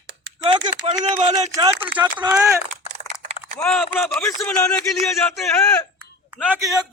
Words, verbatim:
क्योंकि पढ़ने वाले छात्र छात्राएं वह अपना भविष्य बनाने के लिए जाते हैं, ना कि एक